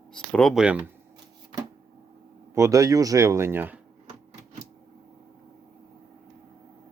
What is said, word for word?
Спробуємо. Подаю живлення.